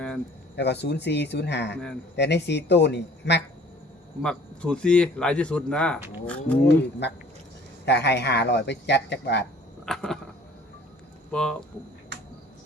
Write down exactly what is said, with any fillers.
แล้วก็ศูนย์สี่ศูนย์ห้าแต่ในสี่ตู้นี่มักมักศูนย์สี่หลายที่สุดนะโอ้ยมักแต่ให้ห้าร้อยไปจัดจักบาทบ่